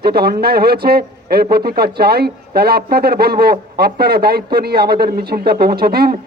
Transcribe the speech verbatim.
যেটা অন্যায় হয়েছে এর প্রতিকার চাই। তাহলে আপনাদের বলবো আপনারা দায়িত্ব নিয়ে আমাদের মিছিলটা পৌঁছে দিন।